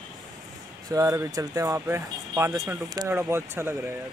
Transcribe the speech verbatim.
सो यार अभी चलते हैं वहाँ पे, पाँच दस मिनट रुकते हैं, थोड़ा बहुत अच्छा लग रहा है यार।